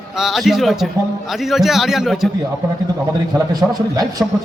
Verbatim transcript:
আজিজ রয়েছে আজিজ রয়েছে আরিয়ান রয়েছে। আপনারা কিন্তু আমাদের এই খেলাকে সরাসরি লাইভ সম্প্রচার